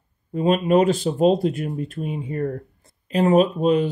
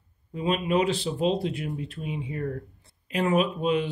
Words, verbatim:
we want notice of voltage in between here. And what was